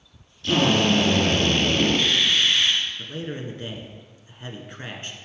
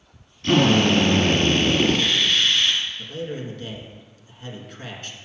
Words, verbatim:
But later in the day, a heavy crash